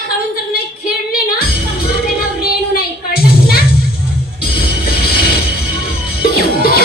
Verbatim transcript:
काढून जर नाही खेळले ना तर माझे नाव रेणू नाही, कळलं तुला?